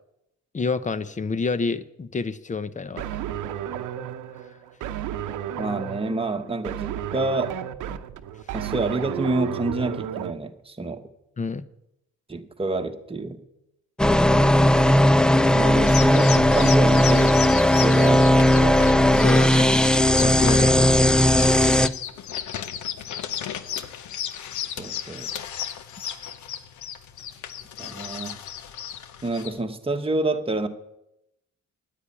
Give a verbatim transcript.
違和感あるし、無理やり出る必要みたいな。まあね、まあなんか実家、そういうありがたみを感じなきゃいけないよね。その、うん、実家があるっていう。なんかそのスタジオだったら